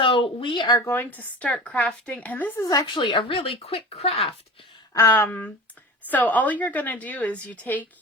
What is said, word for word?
So we are going to start crafting, and this is actually a really quick craft. Um, so all you're going to do is you take